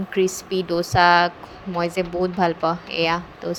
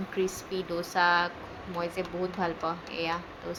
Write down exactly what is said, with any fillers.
crispy dosa মই যে বহুত ভাল পাওঁ এয়া ডোচা